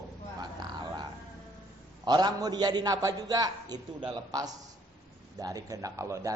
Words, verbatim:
wa ta'ala. Orang mau dijadiin apa juga itu udah lepas dari kehendak Allah. Dan